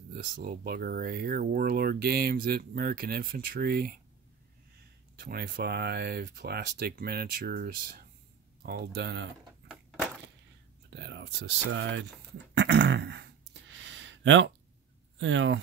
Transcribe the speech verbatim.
This little bugger right here, Warlord Games at American Infantry. twenty-five plastic miniatures, all done up. Put that off to the side. Well, you know,